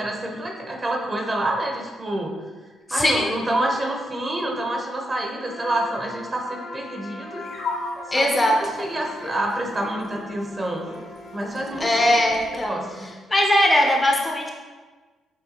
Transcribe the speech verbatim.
Era sempre aquela coisa lá, né, de tipo... Sim. Não estamos achando fim, não estamos achando a saída, sei lá, a gente tá sempre perdido. Exato. Eu não cheguei a, a prestar muita atenção, mas faz muito É, então... Mas era, era basicamente